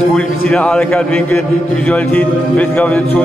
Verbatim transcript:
Politik, alle Visualität,